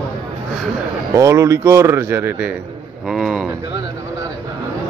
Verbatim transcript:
Wolu likur jarene. Hmm.